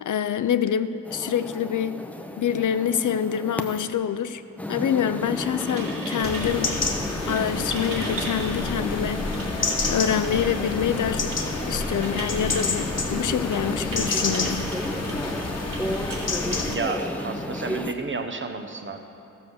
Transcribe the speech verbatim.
Eee, ne bileyim, sürekli bir birilerini sevindirme amaçlı olur. Ya, bilmiyorum, ben şahsen kendim araştırmayı ya da kendi kendime öğrenmeyi ve bilmeyi daha çok istiyorum. Yani ya da bu şekilde yanlış bir düşünce. Ya aslında sen benim dediğimi yanlış anlamışsın abi.